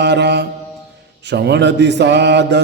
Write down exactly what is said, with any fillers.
summer Disha